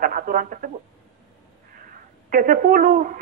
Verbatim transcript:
aturan tersebut. Kesepuluh